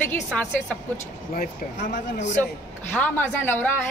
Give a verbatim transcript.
की सांसें सब कुछ. हा माझा नवरा आहे. हा माझा नवरा आहे.